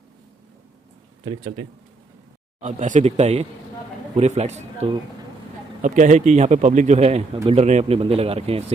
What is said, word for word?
चलिए चलते हैं। अब ऐसे दिखता है ये पूरे फ्लैट्स। तो अब क्या है कि यहाँ पे पब्लिक जो है, बिल्डर ने अपने बंदे लगा रखे हैं।